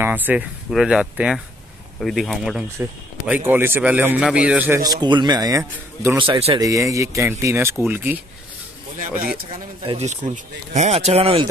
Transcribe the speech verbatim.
यहाँ से पूरा जाते हैं, अभी दिखाऊंगा ढंग से। भाई कॉलेज से पहले हम ना अभी जैसे स्कूल में आए हैं, दोनों साइड साइड ये हैं। ये कैंटीन है स्कूल की और ये जी स्कूल है, अच्छा खाना मिलता है।